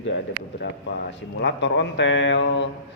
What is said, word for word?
Juga ada beberapa simulator ontel,